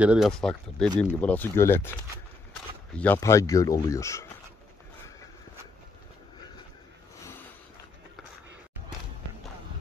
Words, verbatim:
şeyler yasaktır. Dediğim gibi burası gölet. Yapay göl oluyor.